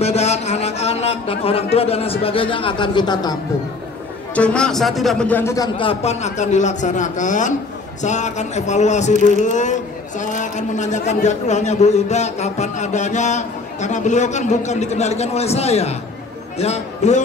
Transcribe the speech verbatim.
Perbedaan anak-anak dan orang tua dan lain sebagainya akan kita tampung. Cuma saya tidak menjanjikan kapan akan dilaksanakan. Saya akan evaluasi dulu. Saya akan menanyakan jadwalnya Bu Ida kapan adanya, karena beliau kan bukan dikendalikan oleh saya. Ya, beliau